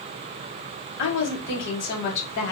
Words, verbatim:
I wasn't thinking so much of that.